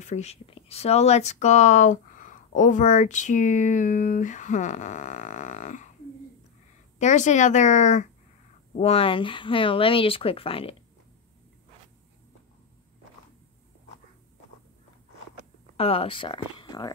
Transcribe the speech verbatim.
free shipping. So let's go over to, huh, there's another one. Hang on, let me just quick find it. Oh, sorry. All right.